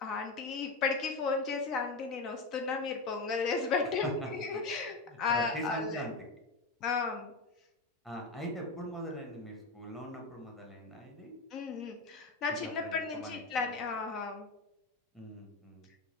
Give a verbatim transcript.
Aunty ఇప్పటికి phone చేసి, "aunty నేనొస్తున్నా మీరు పొంగల్ చేసి పెట్టండి." ఆహ్, ప్రతిసారి అలా అంతే. ఆ! ఆ! అయితే ఎప్పుడు మొదలైంది? మీరు స్కూల్లో ఉన్నప్పుడు మొదలైందా ఇది? హ్మ్. హ్మ్. నా ఇట్లా చిన్నప్పటి ఫ్రెండ్స్‌తో నుంచి ఇట్లానే వండుకోవడం. ఆహా! హుహు.